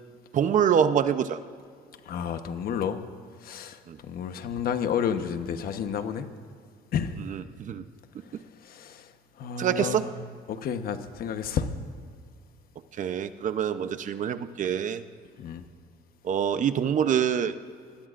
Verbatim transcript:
동물로 한번 해보자. 아 동물로? 동물 상당히 어려운 주제인데 자신 있나 보네? 아, 생각했어? 오케이 나 생각했어. 오케이 그러면 먼저 질문해볼게. 음. 어, 이 동물은